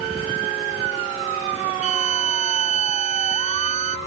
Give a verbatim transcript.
(no speech)